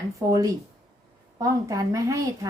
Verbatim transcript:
โฟลิกป้องกันไม่ให้ท